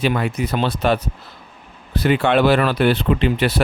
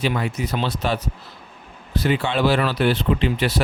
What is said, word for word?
ची माहिती समजताच श्री काळभैरवनाथ रेस्क्यू टीमचे